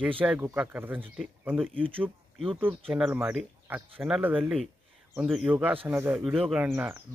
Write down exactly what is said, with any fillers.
ಜಯಶಾಯಿ ಗೋಕಾಕ್ ಕರ್ದನ್ ಶೆಟ್ಟಿ ಒಂದು YouTube YouTube channel ಮಾಡಿ ಆ ಚಾನಲಲ್ಲಿ ಒಂದು ಯೋಗಾಸನದ ವಿಡಿಯೋಗಳನ್ನು